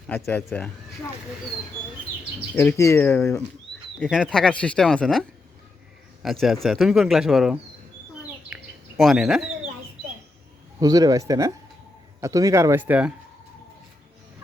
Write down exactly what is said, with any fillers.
আচ্ছা আচ্ছা, এর কি এখানে থাকার সিস্টেম আছে না? আচ্ছা আচ্ছা, তুমি কোন ক্লাসে পড়ো? ওয়ানে না? হুজুরে বাঁচতে না? আর তুমি কার বাঁচতে?